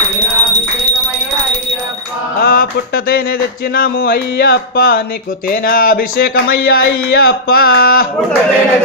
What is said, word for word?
పుట్ట తేనె తెచ్చినాము అయ్యప్ప నీకు తేనె అభిషేకమయ్యా అయ్యప్ప